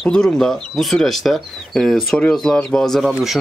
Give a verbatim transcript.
Bu durumda, bu süreçte e, soruyorlar bazen abi şunu